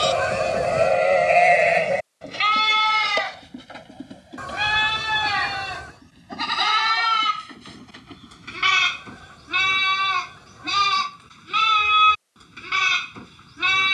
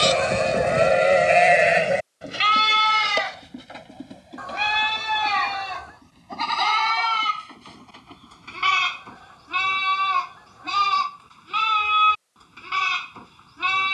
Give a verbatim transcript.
(no speech)